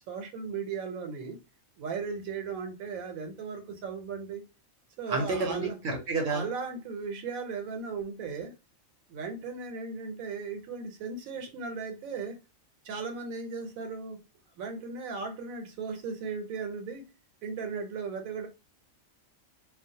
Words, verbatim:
Social మీడియాలోని viral చేయడం అంటే అది ఎంతవరకు సబబండి? సో, అంతే కదండీ! అలా కరెక్టే గదా! అలాంటి విషయాలు ఏవైనా ఉంటే వెంటనేనేంటంటే ఇటువంటి సెన్సేషనల్ అయితే చాలామంది ఏం చేస్తారు? వెంటనే ఆల్టర్‌నేట్ సోర్సెస్ ఏమిటి అన్నది ఇంటర్నెట్‌లో వెతకడం